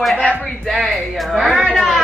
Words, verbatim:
every day, yo. Burn up.